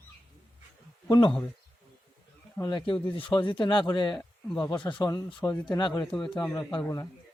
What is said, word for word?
পূর্ণ হবে। তাহলে কেউ যদি সহযোগিতা না করে বা প্রশাসন সহযোগিতা না করে তবে তো আমরা পারবো না।